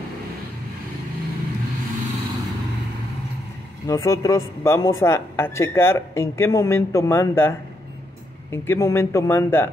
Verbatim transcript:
nosotros vamos a, a checar en qué momento manda, en qué momento manda